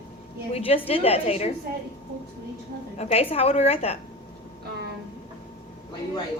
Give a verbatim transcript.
Yeah. We just did that, Tater. Okay, so how would we write that? Um, like you write.